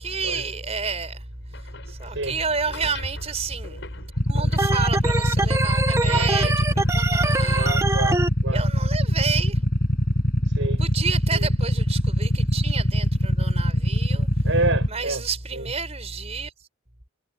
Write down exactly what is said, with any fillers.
que é... Só que eu, eu realmente, assim, todo mundo fala pra você levar um remédio, pra tomar. Eu não levei. Sim. Podia até depois eu descobri que tinha dentro do navio, é, mas é, nos primeiros dias